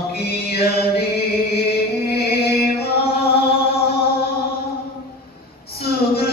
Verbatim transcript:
देवा सुख